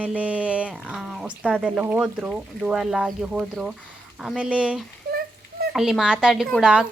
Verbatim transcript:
ಆಮೇಲೆ ಉಸ್ತಾದೆಲ್ಲ ಹೋದರು, ದುಆ ಎಲ್ಲ ಆಗಿ ಹೋದರು. ಆಮೇಲೆ ಅಲ್ಲಿ ಮಾತಾಡಲಿಕ್ಕೆ ಕೂಡ ಆಗ್ತಾ